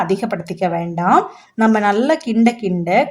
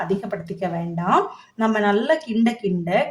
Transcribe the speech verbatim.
அதிகப்படுத்திக்க வேண்டாம். நம்ம நல்லா கிண்ட கிண்ட